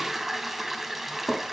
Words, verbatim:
(no speech)